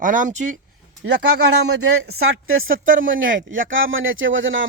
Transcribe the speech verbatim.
आणि आमची एका घडामध्ये साठ ते सत्तर मणी आहेत. एका मण्याचे वजन